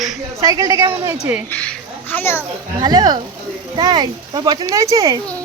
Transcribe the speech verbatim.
সাইকেলটা কেমন হয়েছে? ভালো। ভালো? তাই তোর পছন্দ হয়েছে?